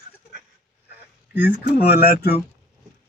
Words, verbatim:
किसको बोला तू?